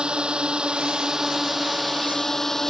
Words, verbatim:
(no speech)